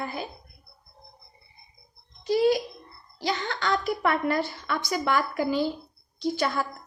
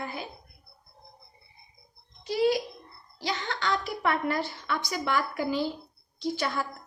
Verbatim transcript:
है कि यहाँ आपके पार्टनर आपसे बात करने की चाहत